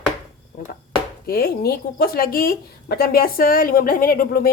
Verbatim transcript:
Nampak? Okey, ni kukus lagi macam biasa lima belas minit, dua puluh minit.